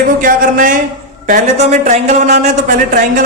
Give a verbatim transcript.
देखो क्या करना है, पहले तो हमें ट्रायंगल बनाना है, तो पहले ट्रायंगल